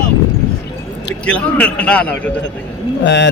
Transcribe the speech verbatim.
না না